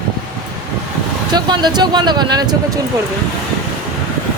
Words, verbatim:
চোখ বন্ধ চোখ বন্ধ কর, নাহলে চোখে চুল পড়বে।